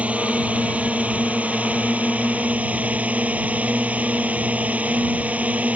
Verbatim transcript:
(no speech)